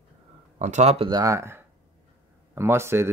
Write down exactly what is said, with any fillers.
On top of that, I must say this